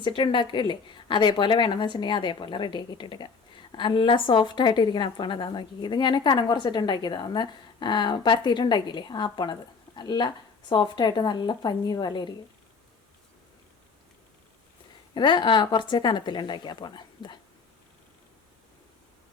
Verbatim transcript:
വെച്ചിട്ടുണ്ടാക്കില്ലേ അതേപോലെ വേണമെന്ന് വെച്ചിട്ടുണ്ടെങ്കിൽ അതേപോലെ റെഡിയാക്കിയിട്ട് എടുക്കുക. നല്ല സോഫ്റ്റായിട്ട് ഇരിക്കുന്ന അപ്പമാണ് അതാ നോക്കി. ഇത് ഞാൻ കനം കുറച്ചിട്ട് ഉണ്ടാക്കിയതാണ്, ഒന്ന് പരത്തിയിട്ടുണ്ടാക്കിയില്ലേ ആ അപ്പമാണത്. നല്ല സോഫ്റ്റായിട്ട് നല്ല പഞ്ഞി പോലെ ഇരിക്കും. ഇത് കുറച്ച് കനത്തിലുണ്ടാക്കിയ അപ്പമാണ്. ഇതാ